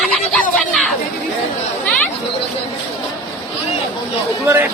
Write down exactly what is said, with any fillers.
কেন যাচ্ছেন না?